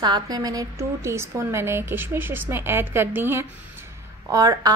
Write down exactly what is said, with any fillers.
साथ में मैंने टू टीस्पून मैंने किशमिश इसमें ऐड कर दी हैं और